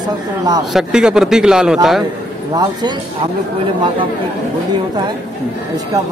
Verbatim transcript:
लाल शक्ति का प्रतीक लाल होता है। लाल से हम लोग पहले माता पे होली होता है, इसका